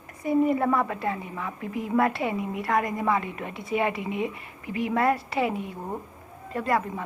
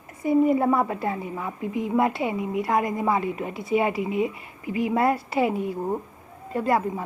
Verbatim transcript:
စင်းမြင့်လက်မပတန်လေးမှာ ဘီ ဘီ မတ်ထဲ့နေမိထားတဲ့ညီမလေးတို့ဒီချေကဒီနေ့ ဘီ ဘီ မတ်ထဲ့နေကိုပြောပြပေးမှာ